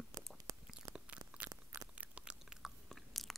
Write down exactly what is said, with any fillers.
(no speech)